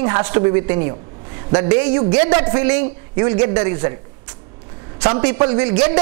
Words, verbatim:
has to be within you. The day you get that feeling, you will get the result. Some people will get the